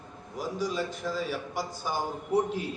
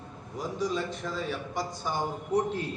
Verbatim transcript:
ಒಂದು ಲಕ್ಷದ ಎಪ್ಪತ್ತು ಸಾವಿರ ಕೋಟಿ